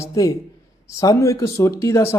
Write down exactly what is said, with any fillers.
ਵਾਸਤੇ ਸਾਨੂੰ ਇੱਕ ਸੋਟੀ ਦਾ